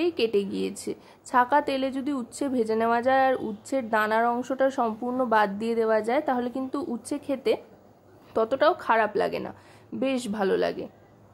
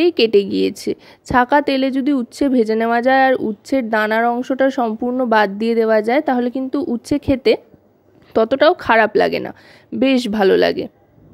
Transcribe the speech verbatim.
কেটে গিয়েছে। ছাঁকা তেলে যদি উচ্ছে ভেজে নেওয়া যায় আর উচ্ছের দানার অংশটা সম্পূর্ণ বাদ দিয়ে দেওয়া যায় তাহলে কিন্তু উচ্ছে খেতে ততটাও খারাপ লাগে না, বেশ ভালো লাগে।